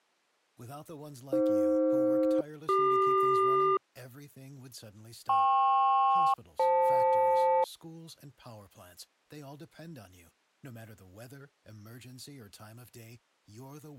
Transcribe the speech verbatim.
Without the ones like you, who work tirelessly to keep things running, everything would suddenly stop. Hospitals, factories, schools, and power plants, they all depend on you. No matter the weather, emergency, or time of day, you're the